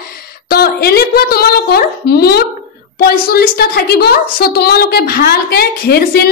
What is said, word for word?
তো এনেকুৱা তোমালোকৰ মুঠ পঁয়চল্লিশটা থাকিব। সো তোমালোকে ভালকে ঘেৰ চিন